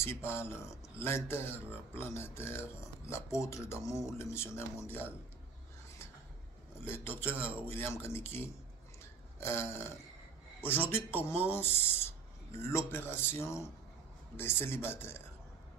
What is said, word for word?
Ici parle l'interplanétaire, l'apôtre d'amour, le missionnaire mondial, le docteur William Kaniki. Euh, Aujourd'hui commence l'opération des célibataires.